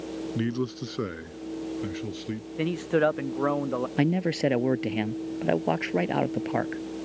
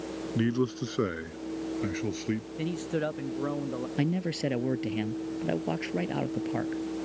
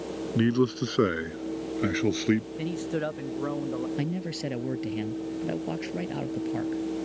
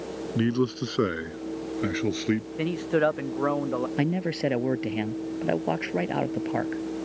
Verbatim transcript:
Needless to say, I shall sleep. Then he stood up and groaned. I never said a word to him, but I walked right out of the park.